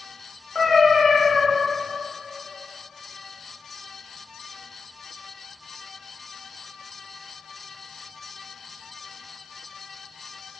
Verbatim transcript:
(no speech)